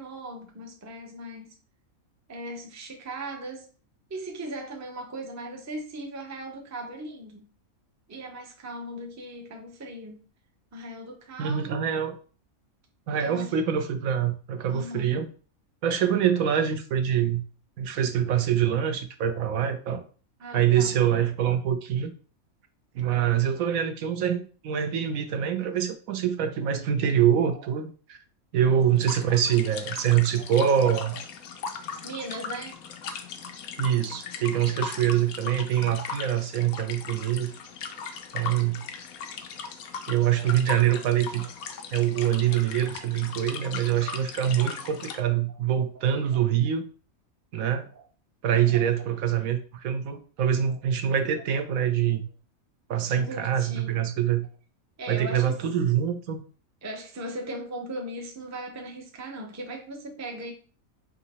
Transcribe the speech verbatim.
com umas praias mais é, sofisticadas. E se quiser também uma coisa mais acessível, Arraial do Cabo é lindo. E é mais calmo do que Cabo Frio. Arraial do Uhum, Cabo Arraial. Arraial eu é. fui quando eu fui pra, pra Cabo Aham. Frio. Eu achei bonito lá, a gente foi de. A gente fez aquele passeio de lanche que vai pra lá e tal. Ah, Aí legal. desceu lá e ficou lá um pouquinho. Mas eu tô olhando aqui uns, Air- um Airbnb também pra ver se eu consigo ficar aqui mais pro interior, tudo. Eu não sei se você conhece é, Serra do Cipó. Minas, né? Isso. Tem umas cachoeiras aqui também, tem Lapinha na Serra que é muito bonito. Então, eu acho que no Rio de Janeiro eu falei que é o o ali no Mineiro, que você brincou aí, né? Mas eu acho que vai ficar muito complicado voltando do Rio, né? Para ir direto para o casamento, porque eu não vou- talvez não- a gente não vai ter tempo, né? De passar em casa, para pegar Entendi. as coisas, vai É, ter eu que acho que levar tudo junto. eu acho que se você tem um compromisso, não vale a pena arriscar, não. Porque vai que você pega